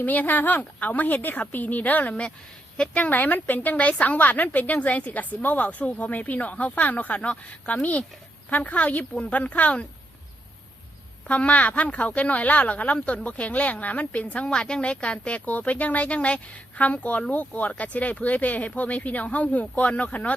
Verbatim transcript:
แม่ท่าท่อนเอามาเฮ็ดได้ค่ะปีนี้เด้อเลยแม่เฮ็ดจังไดมันเป็นจังไดสังวาสมันเป็นจังไดสิกะสิบ่เว้าสู่พ่อแม่พี่น้องเฮาฟังเนาะค่ะเนาะก็มีพันธุ์ข้าวญี่ปุ่นพันธุ์ข้าวพม่าพันธุ์เขาแก่น้อยลาวแล้วก็ลำต้นบ่แข็งแรงนะมันเป็นสังวาสจังไดการแตกโกเป็นจังไดจังไดคำกอดลูกกอดก็สิได้เผยแพร่ให้พ่อแม่พี่น้องเฮาฮู้ก่อนเนาะค่ะเนาะ